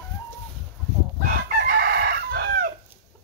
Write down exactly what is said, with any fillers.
(no speech)